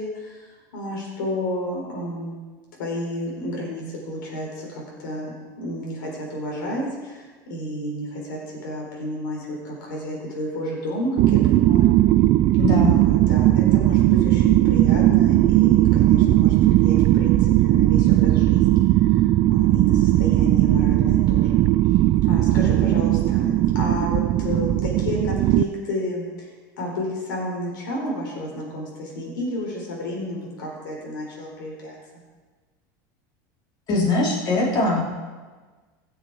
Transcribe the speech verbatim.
а, что, ам, твои границы, получается, как-то не хотят уважать и не хотят тебя принимать вот как хозяйку твоего же дома, как я понимаю. Да, да, это может быть очень неприятно и, конечно, может влиять, в принципе, на весь образ жизни, а, и на состояние моральное тоже. А, скажи, пожалуйста, а вот, э, такие конфликты, а, были с самого начала вашего знакомства с ней или уже со временем вот как-то это начало проявляться? Ты знаешь, это